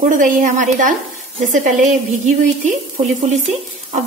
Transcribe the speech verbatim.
उड़ गई है हमारी दाल। जैसे पहले भीगी हुई थी फूली फूली सी, अब